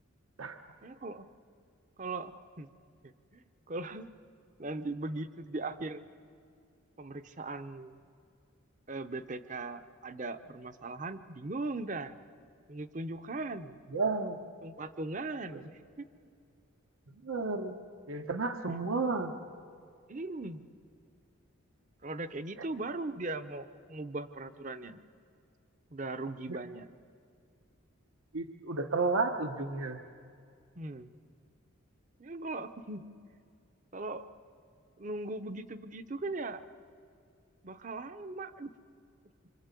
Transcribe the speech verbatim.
Ya, kalau kalau kalau nanti begitu di akhir pemeriksaan eh, B P K ada permasalahan, bingung dah. Tunjuk-tunjukkan, Ya, patungan. bener. Ya. Kena semua. Hmm. Kalau udah kayak gitu, baru dia mau mengubah peraturannya. Udah rugi banyak. It- Udah telat ujungnya. Hmm. Ya kalau kalau nunggu begitu-begitu kan ya bakal lama.